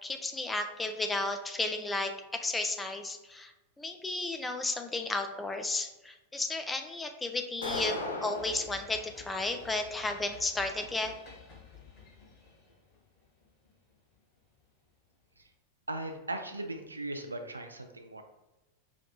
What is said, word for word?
keeps me active without feeling like exercise. Maybe, you know, something outdoors. Is there any activity you've always wanted to try but haven't started yet? I've actually been curious about trying something more